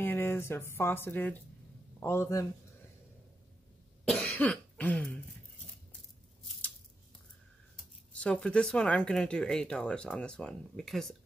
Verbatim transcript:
it is. They're fauceted, all of them. So for this one, I'm going to do eight dollars on this one because